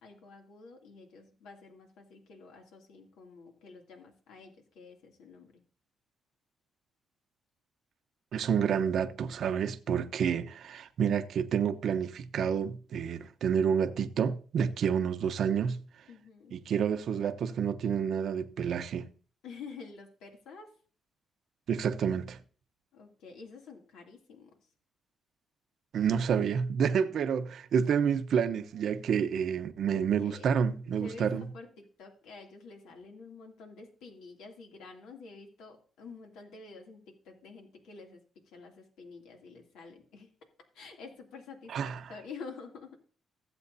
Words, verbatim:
algo agudo y ellos va a ser más fácil que lo asocien como que los llamas a ellos, que ese es su nombre. Es un gran dato, ¿sabes? Porque mira que tengo planificado eh, tener un gatito de aquí a unos dos años Ujú. y quiero de esos gatos que no tienen nada de pelaje. ¿Los persas? Exactamente. Ok, esos son carísimos. No sabía, pero está en mis planes, ya que eh, me, me Sí, gustaron, me yo he visto gustaron. por TikTok que a ellos les salen un montón de espinillas y granos y he visto un montón de videos en TikTok de gente que les espicha las espinillas y les salen. Es súper satisfactorio.